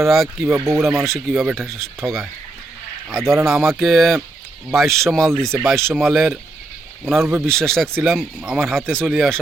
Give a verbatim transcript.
তারা কীভাবে বগুড়া মানুষকে কীভাবে ঠকায়। আর ধরেন আমাকে বাইশশো মাল দিছে, বাইশশো মালের ওনার উপরে বিশ্বাস রাখছিলাম, আমার হাতে চলে আসা